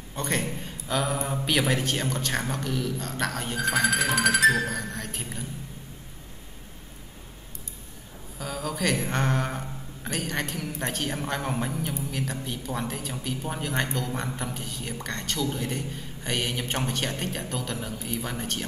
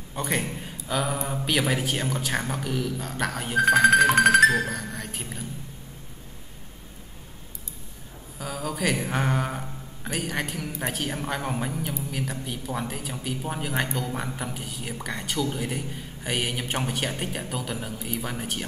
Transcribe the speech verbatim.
ok bây giờ vậy thì chị em còn chán nó cứ đã ở dương phản đây là một tour mà ai thêm lớn ok đấy ai thêm đại chị em oi màu mấy nhưng miền tập pi pon đấy trong pi pon dương ai đồ bạn tâm thì chị em cả chụp đấy đấy hay nhầm trong cái trẻ tích đã tôn tuần lần y văn là chị em